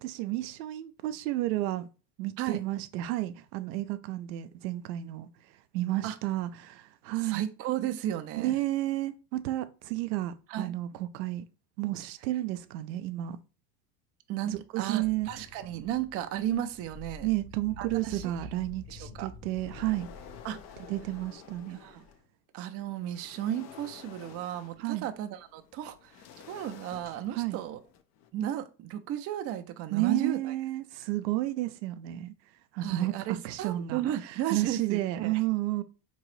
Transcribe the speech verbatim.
私、ミッションインポッシブルは見はい。てまして、はい、あの映画館で前回の見ましあ、た。はい。最高ですよね。ねえ、また次が、はい。あの、公開、もうしてるんですかね、今。なん、続あ、編、確かになんかありますよね。ね、トム・クルーズが新しいで来日してしょうか。て、はい、あ、で出てましたね。あれもミッションインポッシブルはもうたはい、だただあのト、トムがあのはい。人なろくじゅう代とかななじゅう代です。ねえ、すごいですよね。あはい、の、あれアクスタントションがななしですよしで、うね。んうん。